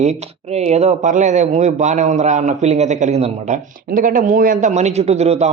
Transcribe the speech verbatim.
రే ఏదో పర్లేదే మూవీ బాగానే ఉందిరా అన్న ఫీలింగ్ అయితే కలిగిందనమాట. ఎందుకంటే మూవీ అంతా మనీ చుట్టూ తిరుగుతా